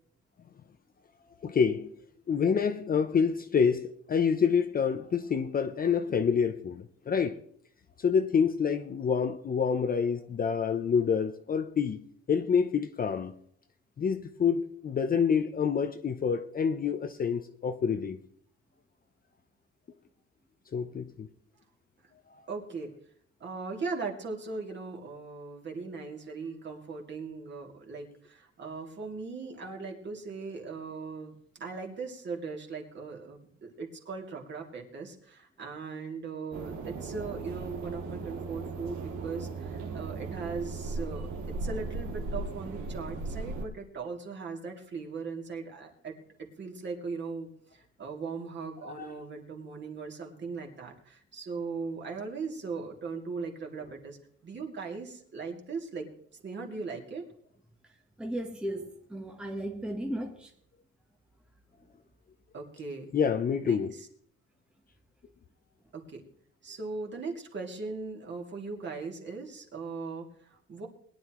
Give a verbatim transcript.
Okay, when I uh, feel stressed, I usually turn to simple and a familiar food, right? So the things like warm, warm rice, dal, noodles, or tea help me feel calm. This food doesn't need a much effort and give a sense of relief. So please. Okay. Uh, yeah, that's also, you know, uh, very nice, very comforting. Uh, like, uh, for me, I would like to say, uh, I like this uh, dish, like, uh, uh, it's called Rakda Petis. And uh, it's, uh, you know, one of my comfort food because uh, it has, uh, it's a little bit of on the charred side, but it also has that flavor inside. I- It, it feels like, a, you know, a warm hug on a winter morning or something like that. So I always uh, turn to like ragda petis. Do you guys like this? Like Sneha, do you like it? Uh, yes, yes, uh, I like very much. Okay, Yeah, me too. nice. Okay, so the next question uh, for you guys is, uh, what